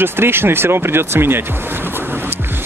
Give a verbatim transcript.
Трещины все равно придется менять.